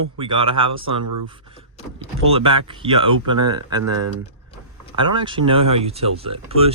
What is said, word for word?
We gotta have a sunroof. You pull it back, you open it, and then I don't actually know how you tilt it. Push